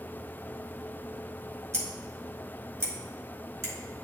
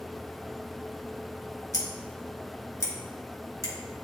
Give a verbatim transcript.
(no speech)